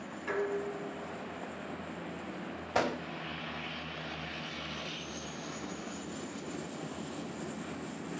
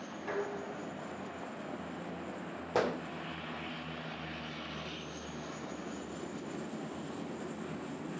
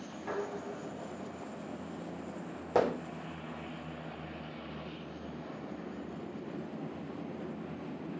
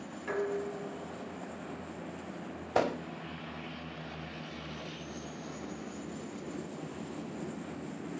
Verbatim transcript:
(no speech)